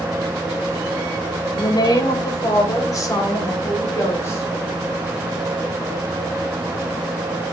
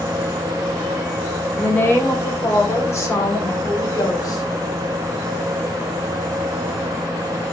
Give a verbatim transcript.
In the name of the Father, the Son, and the Holy Ghost.